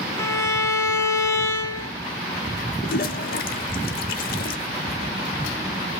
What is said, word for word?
(no speech)